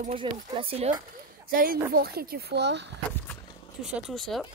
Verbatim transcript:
Moi je vais vous placer là. Vous allez nous voir quelques fois. Tout ça, tout ça.